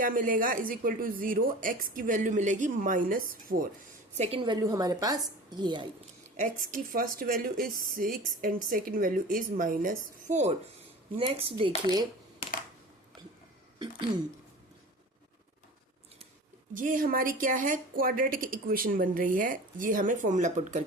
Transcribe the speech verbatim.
क्या मिलेगा, is equal to zero, x की वैल्यू मिलेगी माइनस फोर। सेकेंड वैल्यू हमारे पास ये आई, एक्स की first value is six and second value is minus four. Next देखिए, ये हमारी क्या है, क्वाड्रेटिक इक्वेशन बन रही है, ये हमें फॉर्मूला पुट करके